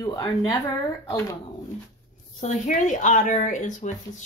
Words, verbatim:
You are never alone. So here the otter is with his